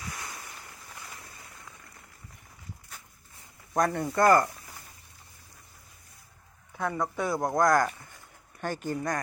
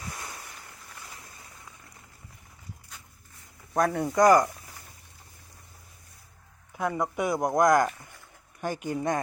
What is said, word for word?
วันหนึ่งก็ท่านด็อกเตอร์บอกว่าให้กินได้